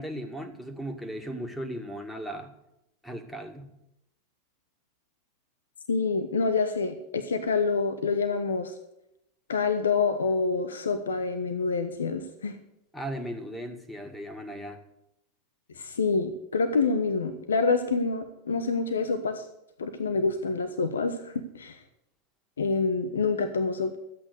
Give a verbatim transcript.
de limón, entonces como que le echo mucho limón a la, al caldo. Sí, no, ya sé, es que acá lo, lo llamamos caldo o sopa de menudencias. Ah, de menudencias le llaman allá. Sí, creo que es lo mismo. La verdad es que no, no sé mucho de sopas porque no me gustan las sopas. Em, nunca tomo sopa